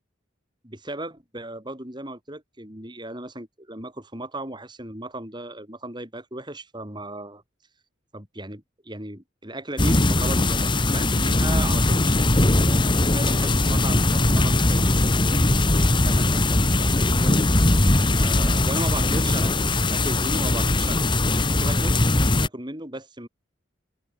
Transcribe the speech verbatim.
بسبب آه، برضه زي ما قلت لك ان يعني انا مثلا لما اكل في مطعم واحس ان المطعم ده المطعم ده يبقى اكل وحش، فما ف يعني يعني الاكله دي خلاص بقفل منها على طول. آه، بحس المطعم المطعم ده سيء جدا جدا كمثلا كاكل كويس. آه، وانا ما بعترضش على الاكل الزينه، ما بعترضش على الاكل الكويس، باكل منه، بس